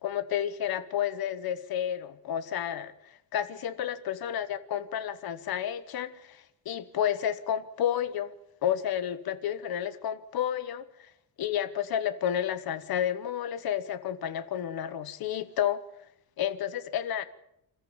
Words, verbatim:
como te dijera, pues desde cero. O sea, casi siempre las personas ya compran la salsa hecha y pues es con pollo. O sea, el platillo original es con pollo y ya pues se le pone la salsa de mole, se, se acompaña con un arrocito. Entonces, en la,